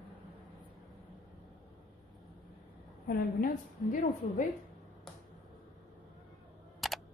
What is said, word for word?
هنا البنات نديرو في البيض